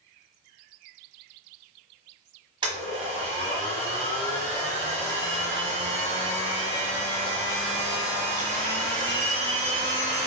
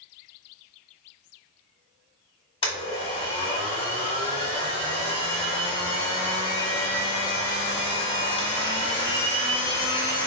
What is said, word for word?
(no speech)